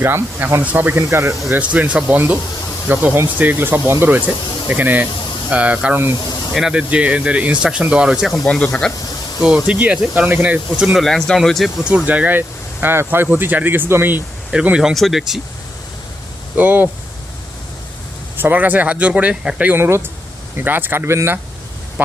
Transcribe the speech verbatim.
গ্রাম এখন সব এখানকার রেস্টুরেন্ট সব বন্ধ, যত হোমস্টে এগুলো সব বন্ধ রয়েছে এখানে, কারণ এনাদের যে এদের ইনস্ট্রাকশন দেওয়া রয়েছে এখন বন্ধ থাকার। তো ঠিকই আছে, কারণ এখানে প্রচণ্ড ল্যান্ডসডাউন হয়েছে, প্রচুর জায়গায় ক্ষয়ক্ষতি, চারিদিকে শুধু আমি এরকমই ধ্বংসই দেখছি। তো সবার কাছে হাত জোর করে একটাই অনুরোধ, গাছ কাটবেন না,